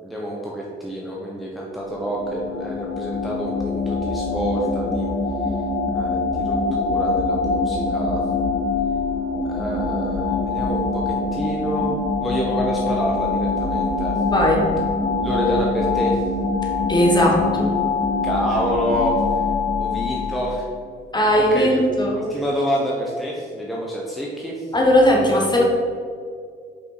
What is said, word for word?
Vediamo un pochettino, quindi hai cantato rock, hai rappresentato un punto di svolta, di, eh, di rottura nella musica. Eh, vediamo un pochettino. Voglio provare a spararla direttamente. Vai. Loredana Bertè. Esatto. Cavolo, ho vinto. Hai Ok, vinto. ultima domanda per te, vediamo se azzecchi. Allora, senti, ma stai